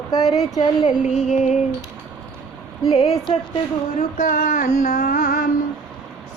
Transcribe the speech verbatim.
कर चल लिए, ले सतगुरु का नाम